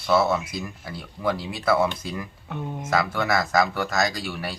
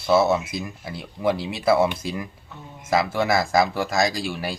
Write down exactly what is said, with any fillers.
ซอออมสินอันนี้งวดนี้มีแต่ออมสินสามตัวหน้าสามตัวท้ายก็อยู่ใน